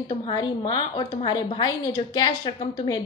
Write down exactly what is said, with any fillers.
तुम्हारी माँ और तुम्हारे भाई ने जो कैश रकम तुम्हें